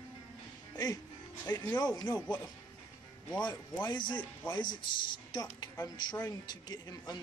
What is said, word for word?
Hey, hey, no, no, what? Why? Why is it? Why is it stuck? I'm trying to get him un.